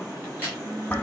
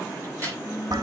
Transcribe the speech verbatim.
(no speech)